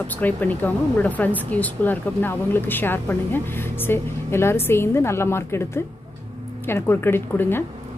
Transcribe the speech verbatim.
Subscribe பண்ணிக்கோங்க. உங்களோட ஃப்ரெண்ட்ஸ்க்கு யூஸ்ஃபுல்லாக இருக்குது அப்படின்னா அவங்களுக்கு ஷேர் பண்ணுங்கள். சே எல்லோரும் சேர்ந்து நல்ல மார்க் எடுத்து எனக்கு ஒரு கிரெடிட் கொடுங்க.